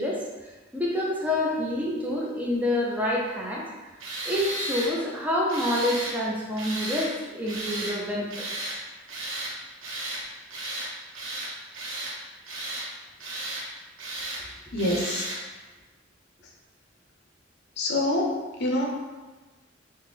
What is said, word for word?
This becomes a healing tool in the right hands. It shows how knowledge transforms risk into the benefit. Yes. So, you know,